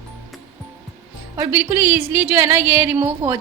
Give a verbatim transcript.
और बिल्कुल ही ईजिली जो है ना ये रिमूव हो